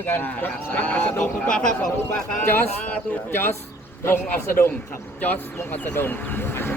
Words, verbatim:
กันอัสดงคุณป้าครับขอบคุณป้าครับจอร์จจอร์จวงอัสดงจอร์จวงอัสดง